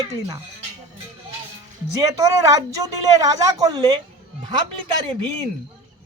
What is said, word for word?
দেখলি না, যে তোরে রাজ্য দিলে রাজা করলে, ভাবলি তারে ভিন।